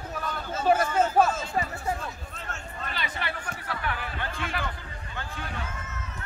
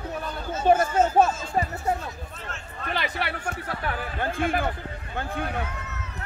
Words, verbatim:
Torna esterno qua, esterno, esterno. Ce l'hai, ce l'hai, non farti saltare. Mancino, mancino.